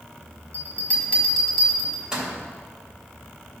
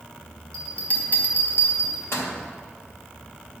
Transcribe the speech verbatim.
(no speech)